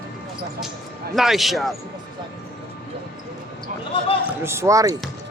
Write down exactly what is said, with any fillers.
Nice shot. Ruswari.